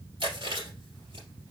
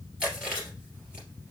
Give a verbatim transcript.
(no speech)